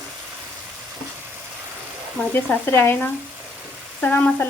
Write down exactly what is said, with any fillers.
माझे सासरे आहे ना, सगळा मसाला